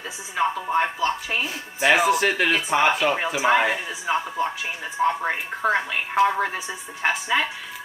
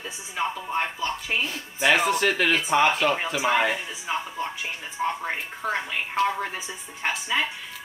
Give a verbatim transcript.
This is not the live blockchain. That's so the shit that just pops up to my... It is not the blockchain that's operating currently. However, this is the test net.